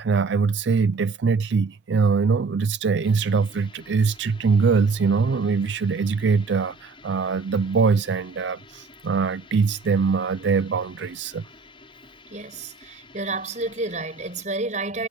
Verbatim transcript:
Uh, I would say definitely, you know, you know rest- instead of ret- restricting girls, you know, we, we should educate uh, uh, the boys and uh, uh, teach them uh, their boundaries. Yes, you're absolutely right. It's very right